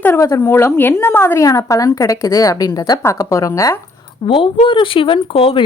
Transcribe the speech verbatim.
தருவதன் மூலம் என்ன மாதிரியான பலன் கிடைக்குது அப்படின்றத பார்க்க போகிறோங்க. ஒவ்வொரு சிவன் கோவில்